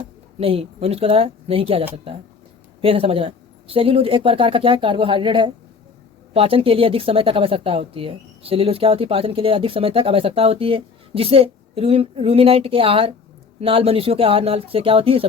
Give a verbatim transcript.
नहीं, मनुष्य द्वारा नहीं किया जा सकता है। फिर से समझना है, सेल्यूलोज एक प्रकार का क्या है, कार्बोहाइड्रेट है। पाचन के लिए अधिक समय तक आवश्यकता होती है। सेल्यूलोज क्या होती है, पाचन के लिए अधिक समय तक आवश्यकता होती है, जिससे रूमिनाइट के आहार नाल, मनुष्यों के आहार नाल से क्या होती है,